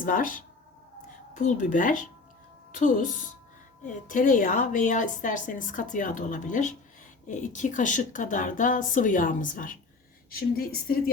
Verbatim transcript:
var, pul biber, tuz, e, tereyağı veya isterseniz katı yağ da olabilir. E, iki kaşık kadar da sıvı yağımız var. Şimdi istiridye